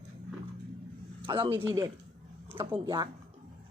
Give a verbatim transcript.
เขาต้องมีทีเด็ดกระปุกยักษ์